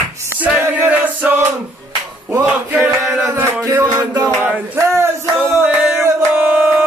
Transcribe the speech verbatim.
生日的送，我给来了，那给我的晚餐。